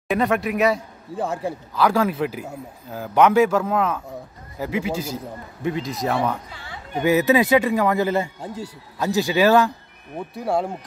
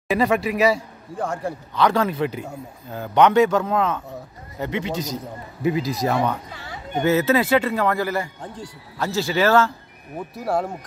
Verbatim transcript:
என்ன ஃபேக்ட்ரிங்க? இது organic organic factory, Bombay Burma BBTC BBTC. ஆமாம். இப்போ எத்தனை எஸ்டேட் இருக்குங்க மாஞ்சோலையில்? அஞ்சு எஸ்டேட். அஞ்சு எஸ்டேட். ஏதான் ஒத்து நாலு முக்கு